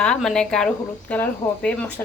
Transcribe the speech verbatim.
মানে গাঢ় হলুদ কালার হবে মশলা